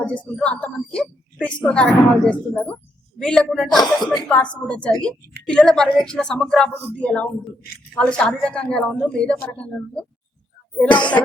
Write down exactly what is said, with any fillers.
చేసుకుంటారు, అంతమందికి pre school కార్యక్రమాలు చేస్తున్నారు. వీళ్ళకు అసెస్మెంట్ కార్డ్స్ కూడా జరిగి పిల్లల పర్యవేక్షణ సమగ్రాభివృద్ధి ఎలా ఉంది, వాళ్ళు శారీరకంగా ఎలా ఉందో, మేధోపరకంగా ఉందో ఎలా ఉంటారు